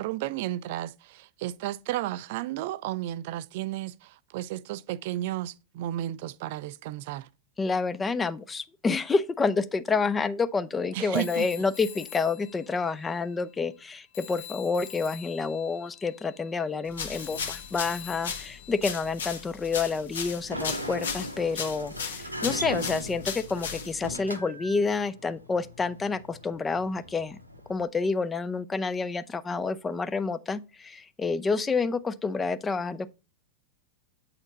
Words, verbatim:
interrumpe mientras estás trabajando o mientras tienes, pues, estos pequeños momentos para descansar? La verdad, en ambos. Cuando estoy trabajando con todo y que, bueno, he notificado que estoy trabajando, que, que por favor que bajen la voz, que traten de hablar en, en voz más baja, de que no hagan tanto ruido al abrir o cerrar puertas, pero no sé, o sea, siento que como que quizás se les olvida, están o están tan acostumbrados a que, como te digo, na- nunca nadie había trabajado de forma remota. Eh, yo sí vengo acostumbrada a trabajar de